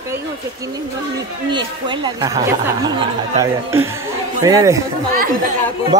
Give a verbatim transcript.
Te digo que aquí no es ni, ni escuela, ya sabía. Está bien. Mire.